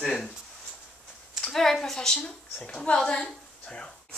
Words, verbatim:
In. Very professional. Well done.